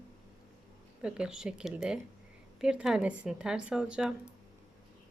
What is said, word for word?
Bakın şu şekilde bir tanesini ters alacağım.